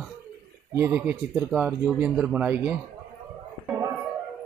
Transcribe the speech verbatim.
ये देखिए चित्रकार जो भी अंदर बनाई गए।